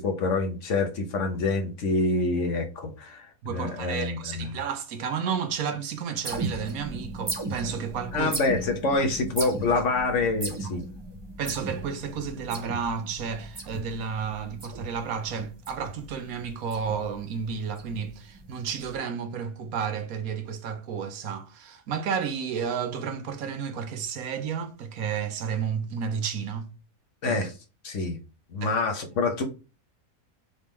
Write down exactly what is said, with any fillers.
però in certi frangenti, ecco. Vuoi portare le cose di Eh, plastica? Ma no, ce l'ha- siccome c'è la villa del mio amico, penso che ah qualcosa. beh, se poi si può lavare, sì. Penso per queste cose della brace, eh, della- di portare la brace, avrà tutto il mio amico in villa, quindi non ci dovremmo preoccupare per via di questa cosa. Magari, eh, dovremmo portare noi qualche sedia, perché saremo un- una decina. Eh, sì, Per- ma soprattutto.